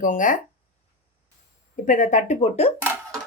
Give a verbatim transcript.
இப்போ இதை தட்டு போட்டு